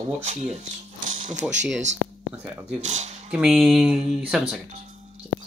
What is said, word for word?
What she is. Of what she is. Okay, I'll give you. Give me seven seconds.